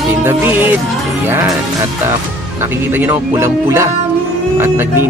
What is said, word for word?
in the mid. Ayan. At uh, nakikita nyo naman pulang-pula. At nagnin